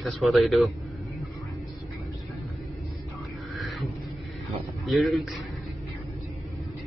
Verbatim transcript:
That's what they do. You